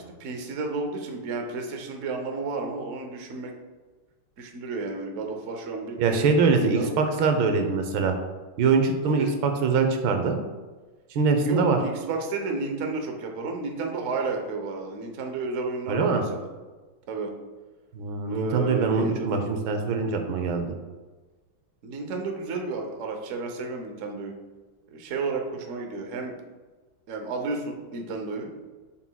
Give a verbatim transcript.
P C'de olduğu için yani PlayStation'ın bir anlamı var mı? Onu düşünmek düşündürüyor yani. Böyle God of War şu an bir Ya şey de öyleydi. P C'de. Xbox'lar da öyleydi mesela. Bir oyun çıktı mı Xbox özel çıkardı. Şimdi hepsinde Yok, var. Xbox değil de Nintendo çok yapar onu. Nintendo hala yapıyor bu arada. Nintendo özel oyunlar Öyle var mi? mesela. Tabii. Ha, Nintendo'yu ben unutmuşum. Bak Ee, şimdi sen söyleyince aklıma geldi. Nintendo güzel bir araç ya. Ben seviyorum Nintendo'yu. Şey olarak hoşuma gidiyor. Hem yani alıyorsun Nintendo'yu.